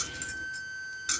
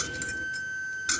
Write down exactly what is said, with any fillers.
(no speech)